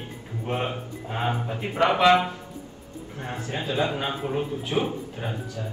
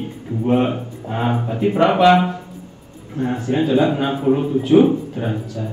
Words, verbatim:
dua. Nah, berarti berapa? Nah, hasilnya adalah enam puluh tujuh derajat.